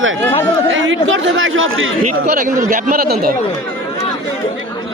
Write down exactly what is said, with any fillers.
hit করতে ভাই সব হিট করে কিন্তু গ্যাপ মারা দেন তো